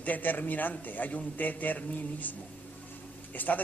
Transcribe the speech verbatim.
determinante, hay un determinismo. Está